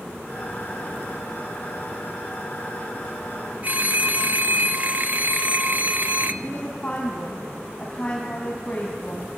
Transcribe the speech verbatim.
You will find one, a high-value grade one.